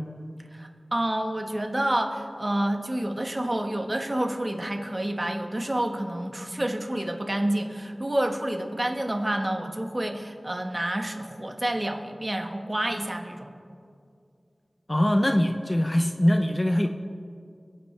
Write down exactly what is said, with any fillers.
啊，我觉得，呃，就有的时候有的时候处理的还可以吧，有的时候可能处确实处理的不干净。如果处理的不干净的话呢，我就会呃拿是火再燎一遍，然后刮一下这种。哦，那你这个还行，那你这个还有